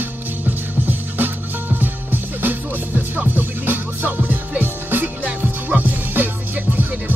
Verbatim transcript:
Take resources and stuff that we need, we'll start with the place. City life is corrupt in the place, injecting killing.